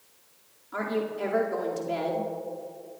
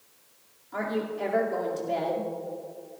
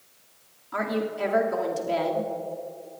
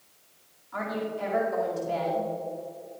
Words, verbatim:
Aren't you ever going to bed?